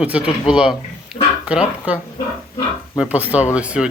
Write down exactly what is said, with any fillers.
Оце тут була крапка. Ми поставили сьогодні.